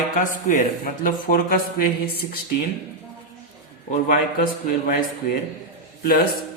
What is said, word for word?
का स्क्वायर मतलब फोर का स्क्वायर है सिक्सटीन और y का स्क्वायर वाई स्क्वायर प्लस